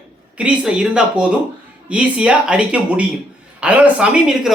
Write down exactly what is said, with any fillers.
கிரீஸில் இருந்தால் போதும், ஈஸியாக அடிக்க முடியும். அதனால் சமீம் இருக்கிற